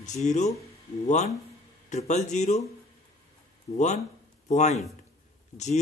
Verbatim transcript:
zero one triple zero one point zero